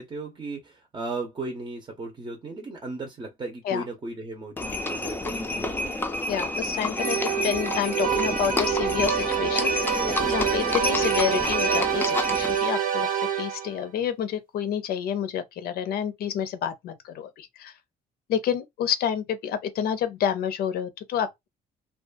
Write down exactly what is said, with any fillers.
कहते हो कि अ, कोई नहीं सपोर्ट की ज़रूरत नहीं है, लेकिन अंदर से लगता है कि कोई Yeah, ना कोई रहे मौजूद जो मेरे को सपोर्ट करे। yeah. उस टाइम पे like when I am talking about the severe situations, जहाँ पे इतनी सिवियरिटी हो जाती है सिचुएशन की, आपको लगता है प्लीज स्टे अवे, मुझे कोई नहीं चाहिए, मुझे अकेला रहना है एंड प्लीज मेरे से बात मत करो अभी। लेकिन उस टाइम पे भी आप इतना जब डैमेज हो रहे होते तो आप